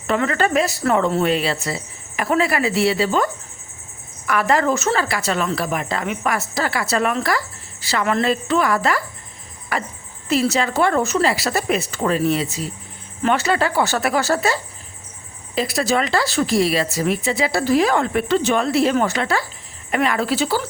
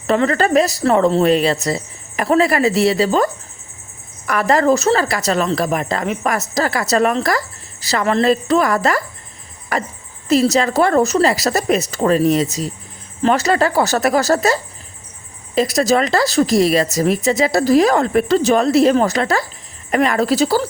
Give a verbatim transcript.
টমেটোটা বেশ নরম হয়ে গেছে। এখন এখানে দিয়ে দেব আদা, রসুন আর কাঁচা লঙ্কা বাটা। আমি পাঁচটা কাঁচা লঙ্কা, সামান্য একটু আদা আর তিন চার কোয়া রসুন একসাথে পেস্ট করে নিয়েছি। মশলাটা কষাতে কষাতে এক্সট্রা জলটা শুকিয়ে গেছে। মিক্সচার জারটা ধুয়ে অল্প একটু জল দিয়ে মশলাটা আমি আরও কিছুক্ষণ